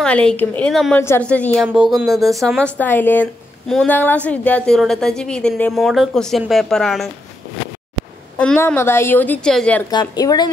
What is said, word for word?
അലൈക്കും. ഇനി നമ്മൾ ചർച്ച ചെയ്യാൻ പോകുന്നത് സമസ്തയിലെ മൂന്നാം ക്ലാസ് വിദ്യാർത്ഥികളുടെ തജ്വീദിന്റെ മോഡൽ ക്വസ്റ്റ്യൻ പേപ്പറാണ്. ഒന്നാമതായി യോജിച്ചവ ചേർക്കാം. ഇവിടെ